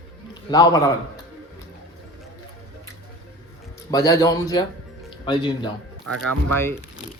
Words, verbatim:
લાવો ફટાફટ. બજાર જવાનું છે, અહીં જઈને જાઉં. આ કામ ભાઈ